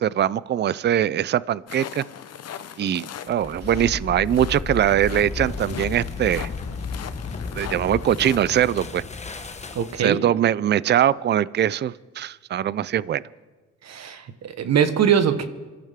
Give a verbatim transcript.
cerramos como ese, esa panqueca y oh, es buenísima. Hay muchos que la, le echan también este, le llamamos el cochino, el cerdo, pues. Okay. Cerdo me, mechado con el queso, esa aroma sí es buena. Me es curioso que